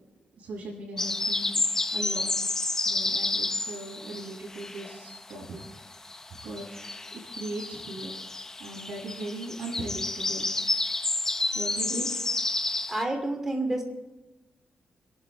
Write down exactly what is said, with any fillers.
social media has changed a lot, uh, and it's uh, related to this topic because it creates fear and that is very unpredictable. Don't you think? I do think this